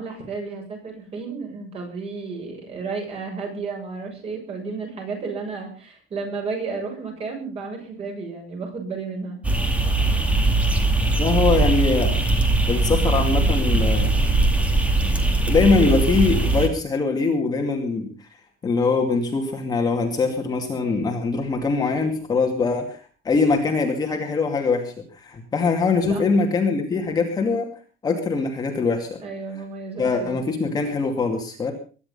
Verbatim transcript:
عاملة حسابي هسافر فين؟ طب دي رايقة هادية معرفش ايه، فدي من الحاجات اللي انا لما باجي اروح مكان بعمل حسابي، يعني باخد بالي منها. ما هو يعني السفر عامة دايما بيبقى فيه فايبس حلوة ليه، ودايما اللي هو بنشوف احنا لو هنسافر مثلا هنروح مكان معين فخلاص بقى أي مكان هيبقى فيه حاجة حلوة وحاجة وحشة، فاحنا بنحاول نشوف ايه صح. المكان اللي فيه حاجات حلوة أكتر من الحاجات الوحشة. ايوه مميزات فما فعلا. فيش مكان حلو خالص.